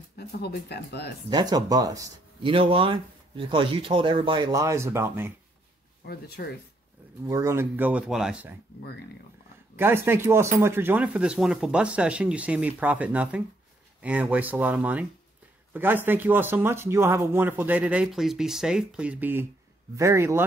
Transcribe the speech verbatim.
That's a whole big fat bust. That's a bust. You know why? Because you told everybody lies about me. Or the truth. We're going to go with what I say. We're going to go with what I say. Guys, thank you all so much for joining for this wonderful bust session. You see me profit nothing and waste a lot of money. But guys, thank you all so much. And you all have a wonderful day today. Please be safe. Please be very lucky.